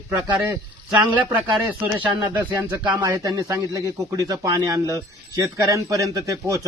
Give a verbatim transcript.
प्रकारे चांगल्या प्रकारे सुरेश अण्णा धस यांचं काम आहे. त्यांनी सांगितलं की कुकडीचं पाणी आणलं, शेतकऱ्यांपर्यंत ते पोहोचवलं.